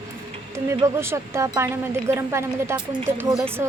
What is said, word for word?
तुम्ही बघू शकता पाण्यामध्ये गरम पाण्यामध्ये टाकून ते थोडंसं